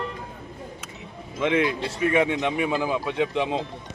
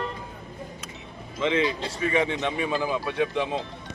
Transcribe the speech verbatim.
మరి ఎస్పీ గారిని నమ్మి మనం అప్పచెప్తామో